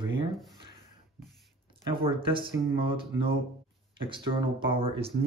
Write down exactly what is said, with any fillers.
Here. And for the testing mode, no external power is needed.